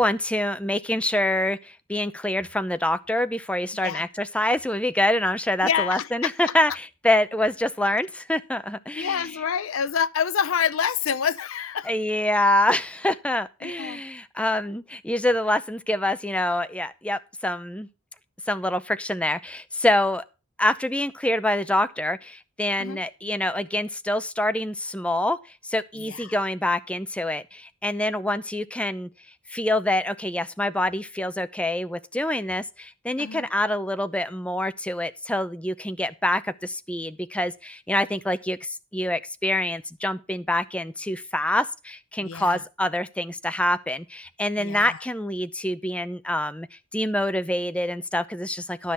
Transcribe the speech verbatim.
One, two, making sure being cleared from the doctor before you start an Yeah. exercise would be good, and I'm sure that's a Yeah. lesson that was just learned. Yes, right? It was a it was a hard lesson, was Yeah. Yeah. Um, usually the lessons give us, you know yeah, yep, some some little friction there. So, after being cleared by the doctor, Mhm. then, you know, again, still starting small, so Yeah. easy going back into it. And then once you can feel that, "Okay, yes, my body feels okay with doing this," then you can Mhm. add a little bit more to it so you can get back up to speed because, you know, I think like you ex you experienced jumping back in too fast can Yeah. cause other things to happen. And then Yeah. that can lead to being, um, demotivated and stuff 'cause it's just like, "Oh,